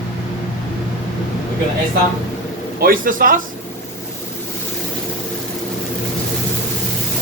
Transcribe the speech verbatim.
We're gonna add some oyster sauce.